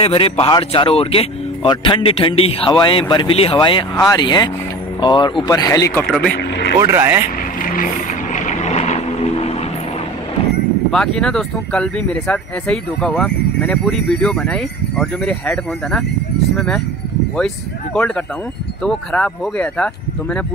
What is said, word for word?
भरे पहाड़ चारों ओर के और ठंडी ठंडी हवाएं, बर्फीली हवाएं आ रही हैं और ऊपर हेलीकॉप्टर भी उड़ रहा है। बाकी ना दोस्तों कल भी मेरे साथ ऐसा ही धोखा हुआ। मैंने पूरी वीडियो बनाई और जो मेरे हेडफोन था ना जिसमें मैं वॉइस रिकॉर्ड करता हूँ तो वो ख़राब हो गया था, तो मैंने